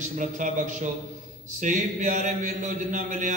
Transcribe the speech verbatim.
समर्था बख्शो सही प्यारे मेलो जिन्ना मिले